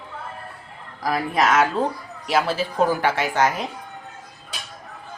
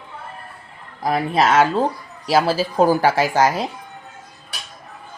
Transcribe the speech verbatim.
आणि हे आलू यामध्ये फोडून टाकायचं आहे.